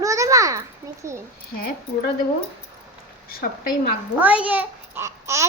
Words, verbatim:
পুরো দেবা নাকি? হ্যাঁ পুরোটা দেবো, সবটাই মাখবো। ওই যে